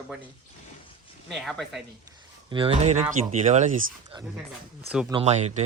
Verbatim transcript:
บนี้แม่ครับไปใส่นี่เดี๋ยวไม่ได้ได้กลิ่นตีแล้วว่าแล้วสิซุปน้ำใหม่